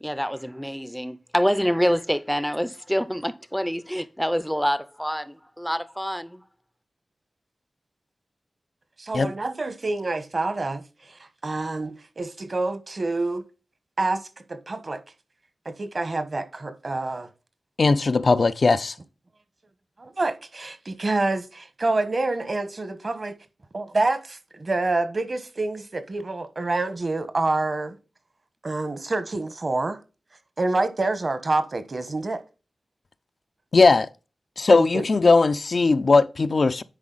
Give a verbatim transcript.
Yeah, that was amazing. I wasn't in real estate then. I was still in my twenties. That was a lot of fun. A lot of fun. So Yep. another thing I thought of um, is to go to ask the public. I think I have that cur- uh, Answer the public, yes. public because go in there and answer the public. Well, that's the biggest things that people around you are um, searching for. And right there's our topic, isn't it? Yeah. So you can go and see what people are